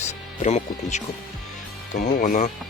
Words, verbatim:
прямокутничку. Тому вона